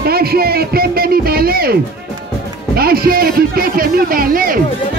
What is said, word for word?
Lascia a prendere i ballet, lascia a tutte che mi ballet.